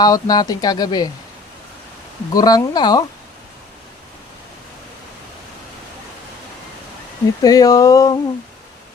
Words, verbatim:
Out natin kagabi. Gurang na oh. Ito yung